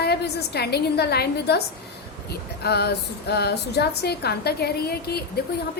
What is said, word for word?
साहब is standing in the line with us. Sujat से कांता कह रही है कि देखो यहाँ पे